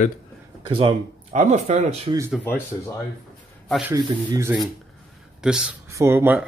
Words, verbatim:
because I'm I'm a fan of Chewy's devices. I've actually been using this for my